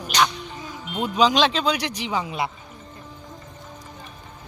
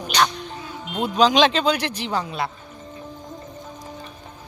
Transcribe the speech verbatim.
বাংলা, ভূত বাংলাকে বলছে জি বাংলা।